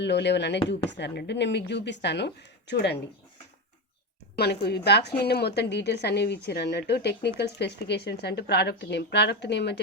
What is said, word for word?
లో లెవెల్ అనేది చూపిస్తారు అన్నట్టు. నేను మీకు చూపిస్తాను చూడండి. మనకు ఈ బాక్స్ నిన్న మొత్తం డీటెయిల్స్ అనేవి ఇచ్చారు అన్నట్టు. టెక్నికల్ స్పెసిఫికేషన్స్ అంటే ప్రోడక్ట్ నేమ్, ప్రోడక్ట్ నేమ్ వచ్చి